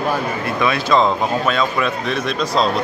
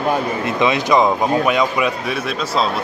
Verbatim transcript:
Valeu. Então a gente, ó, vai acompanhar o projeto deles aí, pessoal.